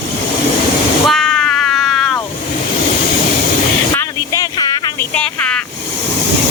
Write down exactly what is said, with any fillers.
ว้าวข้างนี้เต้ค่ะข้างนี้เต้ค่ะ